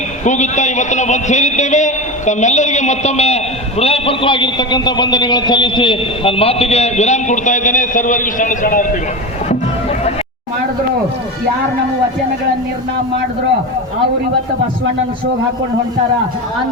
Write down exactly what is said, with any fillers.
ಕೂಗುತ್ತಾ ಇವತ್ತು ನಾವು ಬಂದು ಸೇರಿದ್ದೇವೆ. ತಮ್ಮೆಲ್ಲರಿಗೆ ಮತ್ತೊಮ್ಮೆ ಹೃದಯಪೂರ್ವಕವಾಗಿರ್ತಕ್ಕಂಥ ವಂದನೆಗಳನ್ನು ಸಲ್ಲಿಸಿ ನನ್ನ ಮಾತಿಗೆ ವಿರಾಮ ಕೊಡ್ತಾ ಇದ್ದೇನೆ. ಸರ್ವರಿಗೂ ಶರಣ ಶರಣಾರ್ಥಿಗಳು. ಮಾಡಿದ್ರು ಯಾರು ನಮ್ಮ ವಚನಗಳನ್ನ ನಿರ್ಣಯ ಮಾಡಿದ್ರು ಅವ್ರು ಇವತ್ತು ಬಸವಣ್ಣನ ಸೋಗ್ ಹಾಕೊಂಡು ಹೊಂಟಾರ.